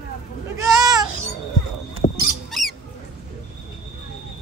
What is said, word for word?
(no speech)